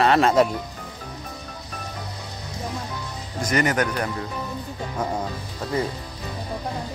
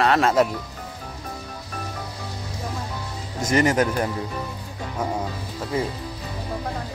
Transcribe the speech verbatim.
Anak tadi. Yang mana? Di sini tadi saya ambil. Ini juga. Uh -uh. Tapi